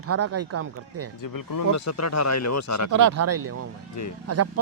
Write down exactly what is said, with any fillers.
अठारह का ही काम करते हैं जी। बिल्कुल सत्रह अठारह ही ले वो सारा सत्रह अठारह ही ले वो जी। अच्छा